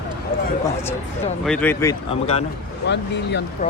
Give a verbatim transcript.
Wait, wait, wait. Ah, magkano? one billion pro.